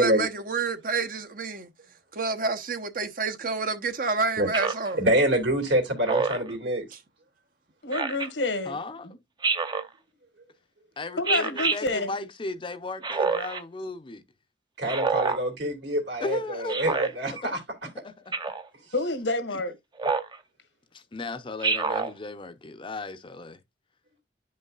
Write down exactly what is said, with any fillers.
They making weird pages. I mean, Clubhouse shit with they face covered up. Get y'all lame ass on. They in the group chat talking about I'm trying to be next. What group chat? Huh? Hey, remember that Mike shit, J Mark trying to remove me. Kind of probably gonna kick me if I had to. Who is J Mark? Now Soleil don't know who J Mark is. Alright, Soleil.